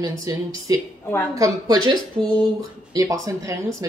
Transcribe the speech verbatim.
Edmonton, pis c'est ouais. Comme pas juste pour les personnes trans, mais